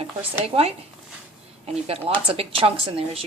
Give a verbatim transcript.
Of course, the egg white. And you've got lots of big chunks in there, as you